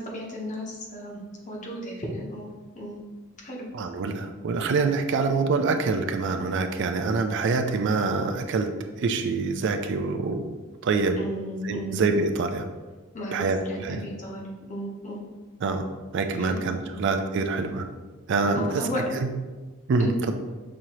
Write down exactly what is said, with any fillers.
طبيعة الناس آه، موجودة فينا نقول. إمم، حلو. طبعًا وال وخلّينا نحكي على موضوع الأكل كمان هناك، يعني أنا بحياتي ما أكلت إشي زاكي وطيب إمم، زي إمم. زي بإيطاليا مع بحياتي السلامة كلّها. بإيطاليا. إمم، إمم. آه، هاي كمان كانت شغلات كتير حلوة. آآ بدي هو أسألك أنت إمم، إمم. تفضل.